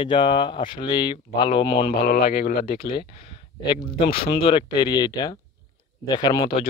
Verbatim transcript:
যা আসলেই ভালো, মন ভালো লাগে এগুলা দেখলে। একদম সুন্দর একটা এরিয়া, এটা দেখার মতো।